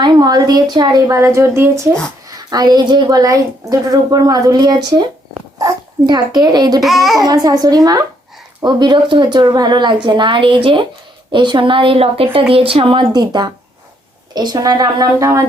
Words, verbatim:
আমি মল দিয়েছে আর এই বালাজোর দিয়েছে আর এই যে গলায় দুটোর উপর মাদুলি আছে ঢাকের এই দুটো দিয়েছে আমার শাশুড়ি মা ও বিরক্ত হচ্ছে ওর ভালো লাগছে না আর এই যে এই সোনার এই লকেটটা দিয়েছে আমার দিদা এই সোনার রাম নামটা আমার